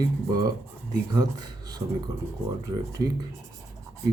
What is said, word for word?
বা দ্বিঘাত সমীকরণ, কোয়াড্রেটিক